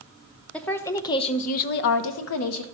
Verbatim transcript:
The first indications usually are disinclination